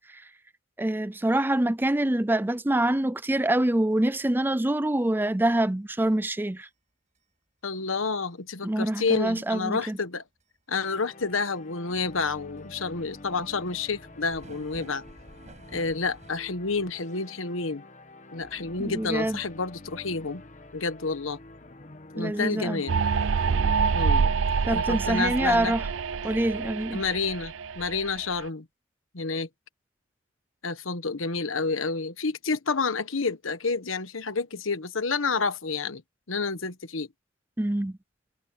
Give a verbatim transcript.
آآ بصراحة المكان اللي ب باسمع عنّه كتير أوي ونِفْسي إن أنا أزوره دهب وشرم الشيخ. الله! أنتِ ما رُحتهاش فكّرتيني، أنا قبل كده. رُحت د أنا رُحت دهب ونويبع وشرم طبعًا شرم الشيخ، دهب ونويبع. آآ لأ حلوين، حلوين، حلوين. لأ حلوين جدًا، بجد. أنصحِك برضه تروحيهم، بجد والله، في منتهى لذيذة أوي. الجمال. إمم. طَب كنت تنصحيني نازلة هناك أروح قولي لي، قولي لي. مارينا، مارينا شرم هناك. آآ فندق جميل أوي، أوي. في كتير طبعًا أكيد، أكيد يعني في حاجات كتير، بس اللي أنا أعرفه يعني، اللي أنا نزلت فيه. إمم.